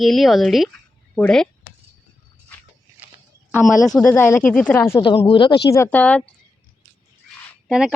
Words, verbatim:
गेली ऑलरेडी पुढे. आम्हाला सुद्धा जायला किती त्रास होतो, पण गुरं कशी जातात त्यांना